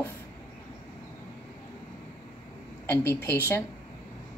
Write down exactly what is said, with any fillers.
and be patient